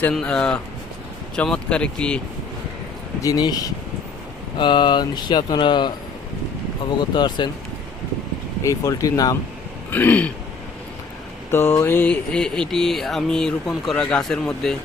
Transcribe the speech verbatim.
চমৎকার একটি জিনিস, নিশ্চয়ই আপনারা অবগত আছেন এই ফলটির নাম। তো এই এটি আমি রোপণ করা গাছের মধ্যে